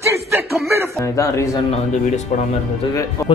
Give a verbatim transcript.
இதான் ரீசன் நான் வந்து வீடியோஸ் போடாமல் இருந்ததுக்கு.